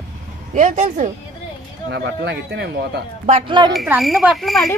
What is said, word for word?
ఏం తెలుసు నా బట్టలు నాకు ఇస్తే నేను పోతా బట్టలు అడుగుతున్నా అన్ని బట్టలు మళ్ళీ